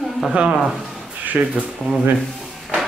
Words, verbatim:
Ah, chega, vamos ver.